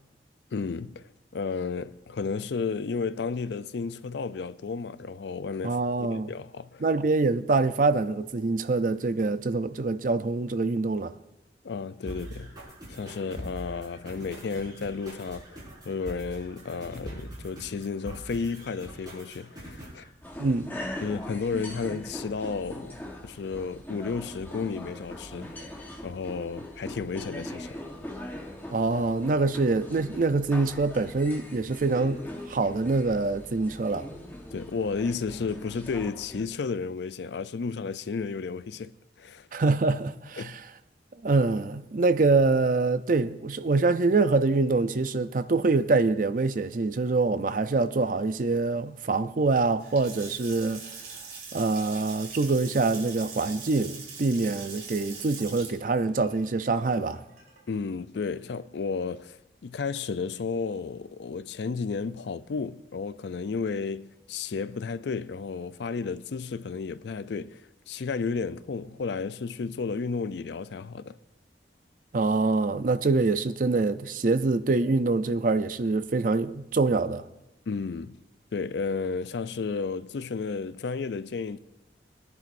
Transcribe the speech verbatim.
嗯，呃，可能是因为当地的自行车道比较多嘛，然后外面风景也比哦，较好。那里边也是大力发展这个自行车的这个这种这个交通这个运动了。啊，对对对，像是呃，反正每天在路上都有人呃，就骑自行车飞快的飞过去，嗯，就是很多人他能骑到就是五六十公里每小时，然后还挺危险的其实。哦，那个是那那个自行车本身也是非常好的那个自行车了。对，我的意思是不是对骑车的人危险，而是路上的行人有点危险。嗯，那个对，我是我相信任何的运动其实它都会有带有点危险性，所以说我们还是要做好一些防护啊，或者是呃注重一下那个环境，避免给自己或者给他人造成一些伤害吧。嗯，对，像我一开始的时候，我前几年跑步，然后可能因为鞋不太对，然后发力的姿势可能也不太对，膝盖就有点痛，后来是去做了运动理疗才好的。哦，那这个也是真的，鞋子对运动这块儿也是非常重要的。嗯，对，呃，像是我咨询的专业的建议